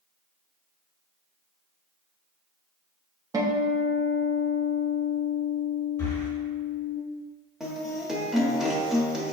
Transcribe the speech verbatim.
(no speech)